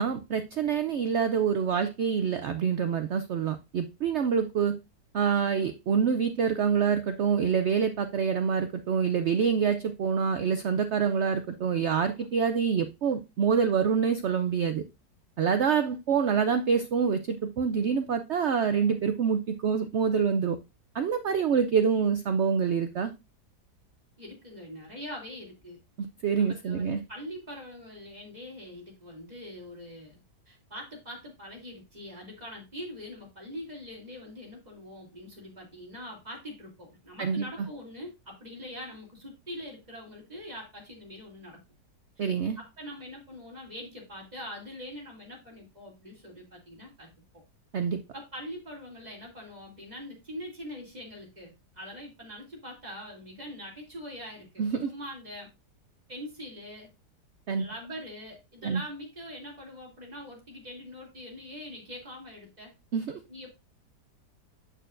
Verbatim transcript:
ஆ பிரச்சனைன்னு இல்லாத ஒரு வாழ்க்கையே இல்ல அப்படின்ற மாரி தான் சொல்லலாம். எப்படி நம்மளுக்கு ஆ ஒண்ணு வீட்ல இருக்கவங்களா இருக்கட்டும், இல்ல வேலை பார்க்குற இடமா இருக்கட்டும், இல்ல வெளிய எங்கேயாச்சும் போனா, இல்ல சொந்தக்காரங்களா இருக்கட்டும், யார்கிட்டயாவது எப்போ மோதல் வரும்னே சொல்ல முடியாது. நல்லா தான் இருப்போம், நல்லா தான் பேசுவோம், வச்சுட்டுருப்போம். திடீர்னு பார்த்தா ரெண்டு பேருக்கும் முட்டிக்கும், மோதல் வந்துரும். அந்த மாரி உங்களுக்கு எதுவும் சம்பவங்கள் இருக்கா? இருக்குங்க. நெறையாவே இருக்கு. சரிங்க, நமக்கு சொல்லுங்க. வந்து பள்ளி பருவங்கள்லேருந்தே இதுக்கு வந்து ஒரு பார்த்து பார்த்து பழகிடுச்சு. அதுக்கான தீர்வு நம்ம பள்ளிகள்லேருந்தே வந்து என்ன பண்ணுவோம் அப்படின்னு சொல்லி பார்த்தீங்கன்னா, பார்த்துட்டுருப்போம். நமக்கு கண்டிப்பா. நடக்கும் ஒண்ணு, அப்படி இல்லையா நமக்கு சுத்தில இருக்கிறவங்களுக்கு யாருக்காச்சும் இந்த மாரி ஒண்ணு நடக்கும். சரிங்க. அப்ப நம்ம என்ன பண்ணுவோம்னா, வேடிக்கை பார்த்து அதுலேருந்து நம்ம என்ன பண்ணிப்போம் அப்படின்னு சொல்லி பார்த்தீங்கன்னா கத்துப்போம். கண்டிப்பா. இப்ப பள்ளி பருவங்கள்ல என்ன பண்ணுவோம் அப்படின்னா, இந்த சின்ன சின்ன விஷயங்களுக்கு அதெல்லாம் இப்ப நெனச்சு பார்த்தா மிக நகைச்சுவையா இருக்கு. சும்மா அந்த பென்சிலு, கண் ரப்பரு கண் இதெல்லாம் மிக்க என்ன பண்ணுவோம் அப்படின்னா, ஒருத்திக்கிட்டேருந்து இன்னொருத்தி வந்து, "ஏன் நீ கேட்காம எடுத்த? நீ